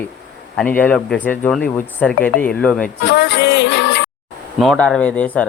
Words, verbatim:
అన్ని daily updates చూడండి. వచ్చేసరికి అయితే ఎల్లో మిర్చి నూట అరవై ఐదు వేసారు.